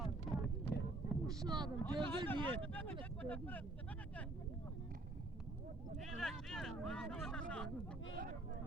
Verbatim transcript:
Uşladım, gördün diye. Gördün diye.